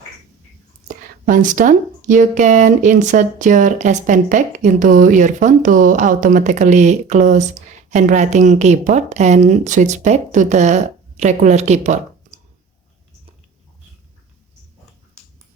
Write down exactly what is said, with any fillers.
Once done, you can insert your S Pen pack into your phone to automatically close handwriting keyboard and switch back to the regular keyboard.